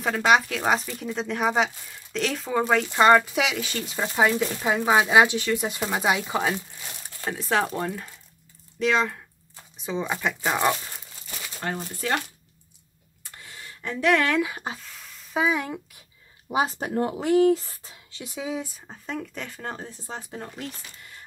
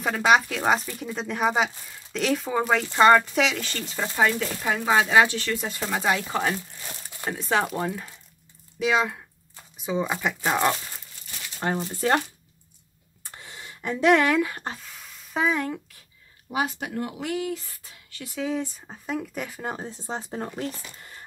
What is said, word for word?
for in Bathgate last week and they didn't have it. The A four white card, thirty sheets for a pound at a Poundland, and I just use this for my die cutting, and it's that one there, so I picked that up while I was there. And then I think, last but not least, she says, I think definitely this is last but not least,